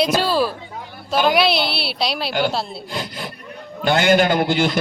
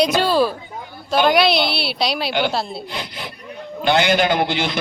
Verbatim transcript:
తేజు త్వరగా ఈ టైం అయిపోతుంది.